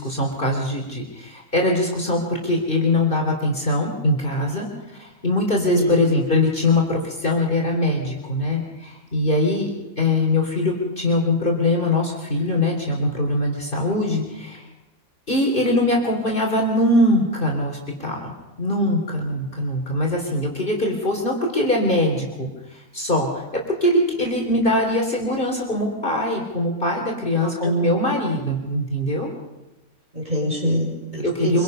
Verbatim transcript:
Discussão por causa de de era discussão, porque ele não dava atenção em casa, e muitas vezes, por exemplo, ele tinha uma profissão, ele era médico, né, e aí, eh, meu filho tinha algum problema, nosso filho, né, tinha algum problema de saúde, e ele não me acompanhava nunca no hospital, nunca, nunca, nunca. Mas assim, eu queria que ele fosse, não porque ele é médico só, é porque ele que ele me daria segurança como pai, como pai da criança, como meu marido, entendeu? Entendi. Eu queria um